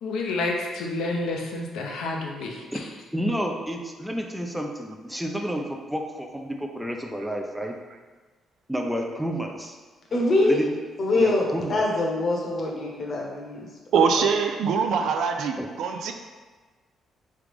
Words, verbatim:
We likes to learn lessons the hard way. No, it's let me tell you something. She's not gonna work for Home Depot for the rest of her life, right? Now we're groomers. We will. That's the worst word you could have used. Oshe Guru Maharaji.